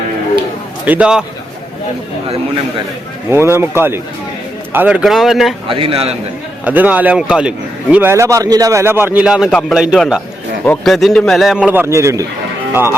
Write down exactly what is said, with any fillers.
ഇതോ മൂന്നേ മുക്കാല് മൂന്നേ മുക്കാല് അത് എടുക്കണോ തന്നെ അത് നാലേ മുക്കാല്. ഇനി വില പറഞ്ഞില്ല വില പറഞ്ഞില്ല എന്ന് കംപ്ലൈന്റ് വേണ്ട. ഒക്കത്തിന്റെ വില നമ്മൾ പറഞ്ഞു തരുന്നുണ്ട്. ആ